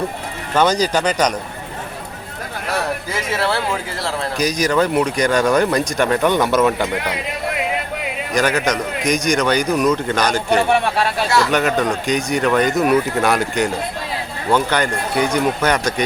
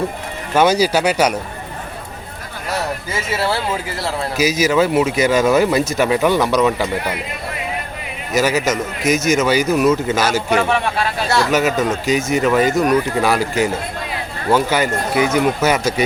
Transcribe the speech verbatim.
రామంజీ టమాటాలు కేజీ ఇరవై మూడు కేజీ ఇరవై మంచి టమాటాలు, నంబర్ వన్ టమాటాలు. ఎర్రగడ్డలు కేజీ ఇరవై ఐదు నూటికి నాలుగు కేలు. ఉర్లగడ్డలు కేజీ ఇరవై ఐదు నూటికి నాలుగు కేలు. వంకాయలు కేజీ ముప్పై అర్ధ కేజీ